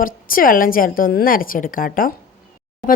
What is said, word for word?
കുറച്ച് വെള്ളം ചേർത്ത് ഒന്ന് അരച്ചെടുക്കാം കേട്ടോ. അപ്പോൾ